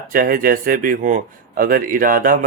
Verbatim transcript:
चाहे जैसे भी हो, अगर इरादा